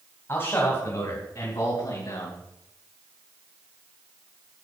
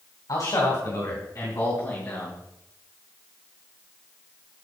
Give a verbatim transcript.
I'll shut off the motor and vol plane down.